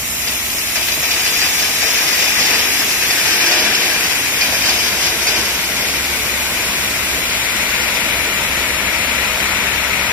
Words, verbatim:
(no speech)